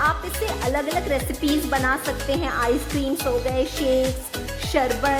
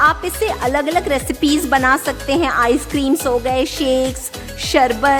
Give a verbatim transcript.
आप इससे अलग अलग रेसिपीज़ बना सकते हैं। आइसक्रीम्स हो गए, शेक्स, शरबत,